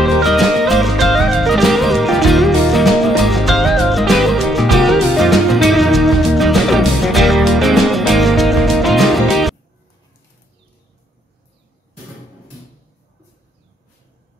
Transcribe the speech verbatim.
(no speech)